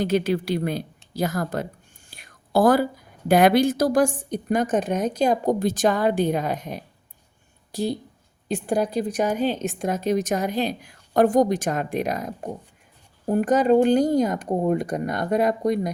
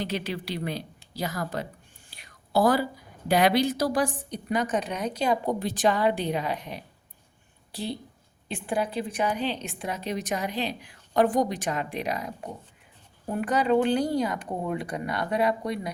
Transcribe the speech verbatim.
Negativity में यहाँ पर। और डेविल तो बस इतना कर रहा है कि आपको विचार दे रहा है कि इस तरह के विचार हैं, इस तरह के विचार हैं, और वो विचार दे रहा है आपको। उनका रोल नहीं है आपको होल्ड करना। अगर आप कोई